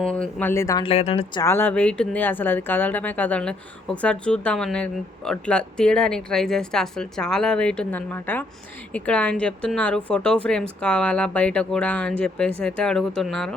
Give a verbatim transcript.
మళ్ళీ దాంట్లో ఏదైనా చాలా వెయిట్ ఉంది, అసలు అది కదలడమే కదలడం. ఒకసారి చూద్దామని అట్లా తీయడానికి ట్రై చేస్తే అసలు చాలా వెయిట్ ఉందన్నమాట. ఇక్కడ ఆయన చెప్తున్నారు ఫోటో ఫ్రేమ్స్ కావాలా బయట కూడా అని చెప్పేసి అయితే అడుగుతున్నారు.